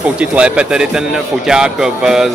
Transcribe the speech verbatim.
Foutit lépe tedy ten foťák v